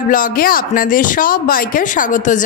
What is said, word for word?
ব্লগে আপনাদের সবাইকে স্বাগত।